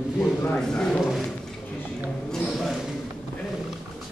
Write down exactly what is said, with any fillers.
Poi